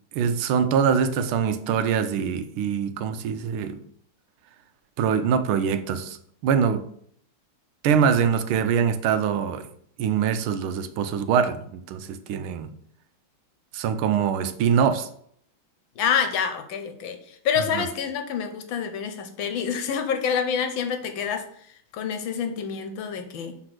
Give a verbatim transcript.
Es- son todas estas son historias y, y ¿cómo se dice? Pro- no proyectos. Bueno, temas en los que habían estado inmersos los esposos Warren. Entonces tienen, son como spin-offs. Ah, ya, ok, ok. Pero ¿sabes Ajá. qué es lo que me gusta de ver esas pelis? O sea, porque al final siempre te quedas con ese sentimiento de que